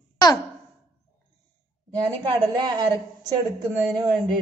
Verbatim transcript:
ഞാൻ കടല അരച്ചെടുക്കുന്നതിന് വേണ്ടി